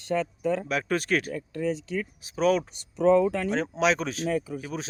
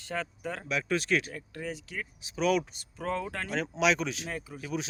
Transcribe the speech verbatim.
शहात्तर बॅक्टरीज kit बॅक्टरीज kit sprout sprout आणि मायक्रोज मायक्रोज